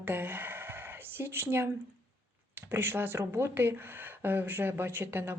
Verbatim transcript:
січня. Прийшла з роботи, вже, бачите, на